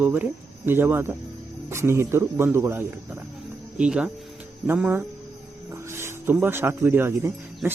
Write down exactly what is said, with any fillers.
ಒಬ್ಬರೇ ನಿಜವಾದ ಸ್ನೇಹಿತರು, ಬಂಧುಗಳಾಗಿರುತ್ತಾರೆ. ಈಗ ನಮ್ಮ ತುಂಬ ಶಾರ್ಟ್ ವಿಡಿಯೋ ಆಗಿದೆ. ನೆಕ್ಸ್ಟ್